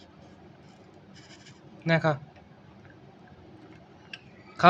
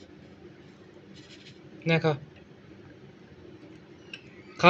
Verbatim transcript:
D'accord.